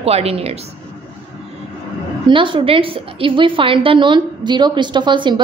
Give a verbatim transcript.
coordinates. Now students, if we find the non-zero Christoffel symbol